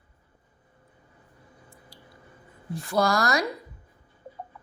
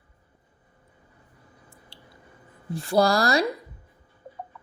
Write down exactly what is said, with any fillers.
One,